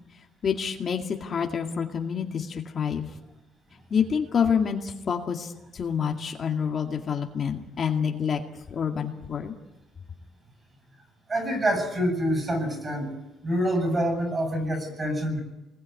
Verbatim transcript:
which makes it harder for communities to thrive. Do you think governments focus too much on rural development and neglect urban poor? I think that's true to some extent. Rural development often gets attention